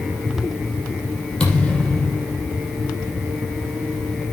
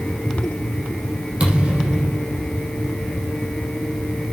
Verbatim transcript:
(no speech)